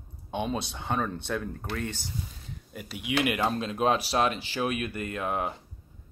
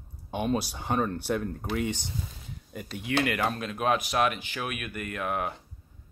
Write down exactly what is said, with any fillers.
almost one hundred seven degrees at the unit. I'm gonna go outside and show you the uh,